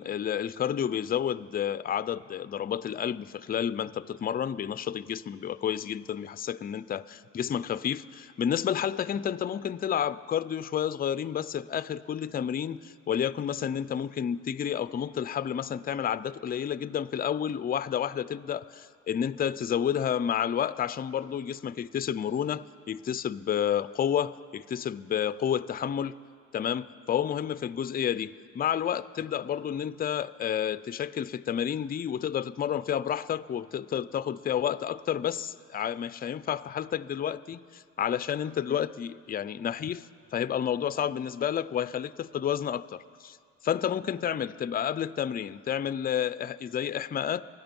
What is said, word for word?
الكارديو بيزود عدد ضربات القلب في خلال ما انت بتتمرن، بينشط الجسم، بيبقى كويس جدا، بيحسسك ان انت جسمك خفيف. بالنسبه لحالتك انت انت ممكن تلعب كارديو شويه صغيرين بس في اخر كل تمرين، وليكن مثلا ان انت ممكن تجري او تنط الحبل مثلا، تعمل عدات قليله جدا في الاول، وواحده واحده تبدا ان انت تزودها مع الوقت، عشان برضو جسمك يكتسب مرونه، يكتسب قوه، يكتسب قوه تحمل. تمام. فهو مهم في الجزئيه دي. مع الوقت تبدا برضو ان انت تشكل في التمارين دي وتقدر تتمرن فيها براحتك وتقدر تاخد فيها وقت اكتر، بس مش هينفع في حالتك دلوقتي علشان انت دلوقتي يعني نحيف، فهيبقى الموضوع صعب بالنسبه لك وهيخليك تفقد وزن اكتر. فانت ممكن تعمل تبقى قبل التمرين تعمل زي احماءات